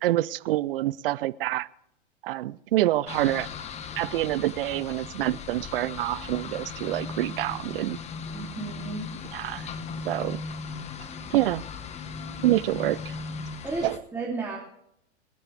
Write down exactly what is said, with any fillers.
and with school and stuff like that, um, it can be a little harder at the end of the day when his medicine's wearing off and he goes through like rebound and yeah. So yeah, we make it work. But it's good now.